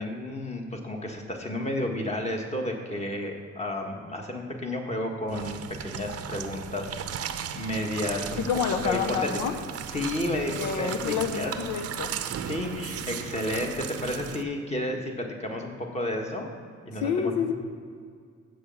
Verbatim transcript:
Mm, pues como que se está haciendo medio viral esto de que, am, hacen un pequeño juego con pequeñas preguntas medias, Así un como los poquito Among Us, hipotéticas. ¿no? Sí, medio Eh, sí los vi, sí hipotéticas. los he visto. Sí, excelente. ¿Te parece si quieres si platicamos un poco de eso y nos Sí, metemos? sí, sí.